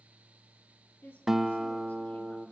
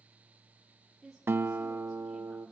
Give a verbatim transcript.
His